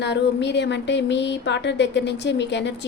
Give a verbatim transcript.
మీరేమంటే మీ partner దగ్గర నుంచి మీకు ఎనర్జీ